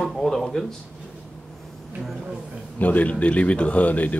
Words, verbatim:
All the organs? No, they, they leave it to her. They, they